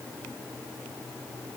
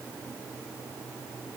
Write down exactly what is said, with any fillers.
(no speech)